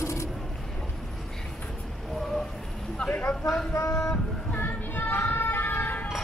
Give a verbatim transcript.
네, 감사합니다.